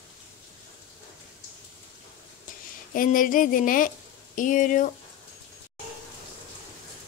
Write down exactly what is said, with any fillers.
എന്നിട്ട് ഇതിനെ ഈ ഒരു